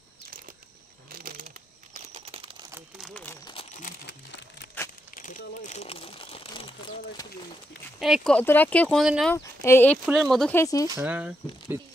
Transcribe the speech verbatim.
এই তোরা কেউ কোনোদিনও এই ফুলের মধু খেয়েছিস? হ্যাঁ।